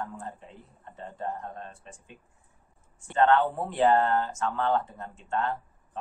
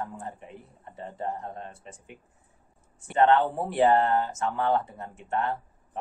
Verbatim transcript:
menghargai, ada ada hal-hal spesifik. Secara umum ya samalah dengan kita.